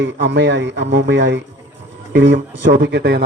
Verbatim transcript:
അമ്മയായി അമ്മൂമ്മയായി ഇനിയും ശോഭിക്കട്ടെ.